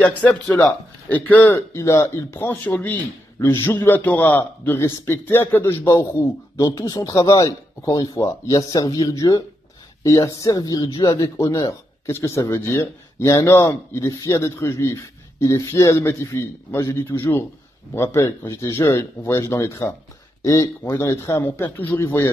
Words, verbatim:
accepte cela et qu'il a, il prend sur lui le joug de la Torah de respecter Akadosh Baruch Hu dans tout son travail, encore une fois, il y a servir Dieu et il y a servir Dieu avec honneur. Qu'est-ce que ça veut dire? Il y a un homme, il est fier d'être juif, il est fier de Métifi. Moi, je dis toujours, je me rappelle, quand j'étais jeune, on voyageait dans les trains. Et quand on voyageait dans les trains, mon père toujours y voyageait.